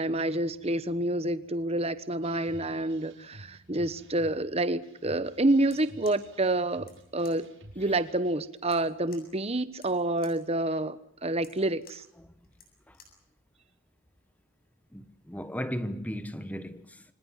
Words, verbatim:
time I just play some music to relax my mind and just uh, like uh, in music, what uh, uh, you like the most? Uh, the beats or the uh, like lyrics? Wh- What do you mean beats or lyrics?